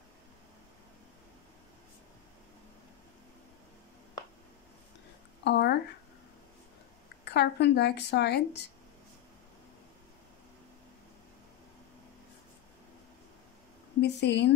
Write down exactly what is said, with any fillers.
or carbon dioxide methane